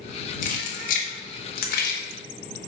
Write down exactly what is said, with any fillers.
(no speech)